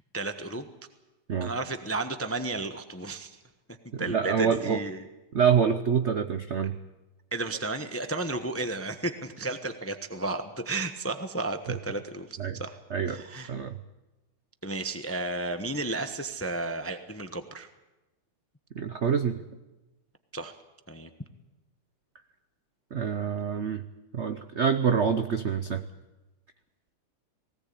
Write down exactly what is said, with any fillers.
تلات قلوب؟ انا اه. عارف اللي عنده تمانية الاخطبوط. انت لا البيتا هو هو- دي. لا هو الاخطبوط تلاتة مش تمانية. ايه ده مش تمانية؟ إيه تمن رجوع؟ ايه ده؟ دخلت الحاجات في بعض. صح صح، ت- تلات قلوب. ايوه صح. ايوه تمام. ماشي. آه مين اللي أسس آه علم الجبر؟ الخوارزمي. صح. تمام. أم، أقول لك، إيه أكبر عضو في جسم الإنسان؟